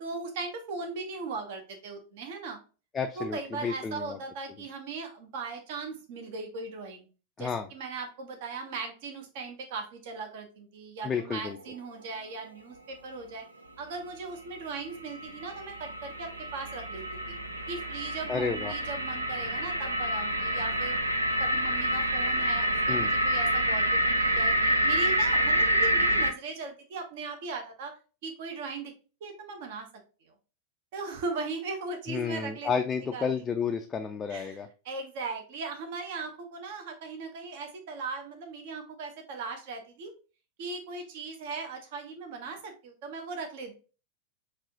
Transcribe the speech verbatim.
तो उस टाइम पे फ़ोन भी नहीं हुआ करते थे उतने, है ना? तो कई एब्सोल्युटली, बार बिल्कुल ऐसा नहीं हुआ होता था करते कि थे। हमें बाय चांस मिल गई कोई ड्राइंग, जैसे हाँ, कि मैंने आपको बताया मैगज़ीन उस टाइम पे काफ़ी चला करती थी, या तो बिल्कुल, बिल्कुल। मैगज़ीन हो जाए या न्यूज़पेपर हो जाए। अगर मुझे उसमें ड्राइंग्स मिलती थी ना, तो मैं कट करके अपने पास रख लेती थी, कि फ्री जब अरे वाह! होंगी, जब मन करेगा ना तब बनाऊँगी, या फिर कभी मम्मी का फ़ोन है, उसमें हुँ, मुझे कोई ऐसा वॉलपेपर मिल गया है कि मेरी ना मतलब मुझे मेरी नज़रें चलती थी, अपने आप ही आता था कि कोई ड्राइंग दिखी, ये तो मैं बना सकती हूँ। तो वहीं पे वो चीज़ मैं रख हुँ, लेती आज थी नहीं तो निकाल कल के। ज़रूर इसका नंबर आएगा। एग्ज़ैक्टली, हमारी आँखों को ना ह कहीं न कहीं ऐसी तला मतलब मेरी आँखों को ऐसे तलाश रहती थी कि कोई चीज़ है, अच्छा ये मैं बना सकती हूँ, तो मैं वो रख लेती